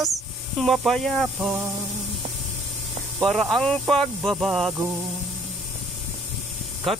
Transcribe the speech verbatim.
mapayapa para ang pagbabago